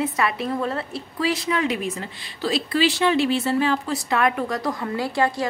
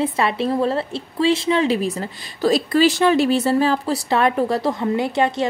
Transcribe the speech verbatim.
starting में बोला था इक्वेशनल डिवीज़न है, तो इक्वेशनल डिवीज़न में आपको स्टार्ट होगा तो हमने क्या किया